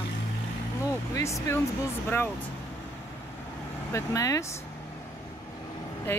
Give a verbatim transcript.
Lūk, viss pilns būs brauc. Bet mēs